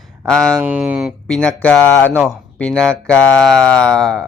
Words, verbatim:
ang pinaka ano, pinaka